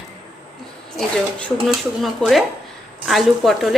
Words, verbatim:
এই যে শুকনো শুকনো করে আলু পটলে